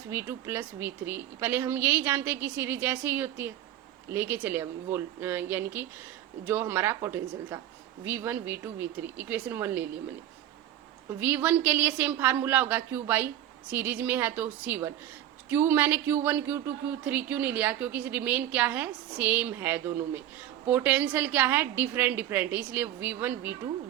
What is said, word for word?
We two plus we three, पहले हम यही जानते हैं कि सीरीज ऐसे ही होती है, लेके चले हम वोल्ट यानी कि जो हमारा पोटेंशियल था we one we to we three, equation one ले लिया मैंने। वी वन के लिए सेम फार्मूला होगा क्यू बाई सीरीज में है तो सी वन। क्यू मैंने Q one Q to Q three क्यों नहीं लिया, क्योंकि रिमेन क्या है सेम है दोनों में, पोटेंशियल क्या है डिफरेंट डिफरेंट है, इसलिए वी वन वी टू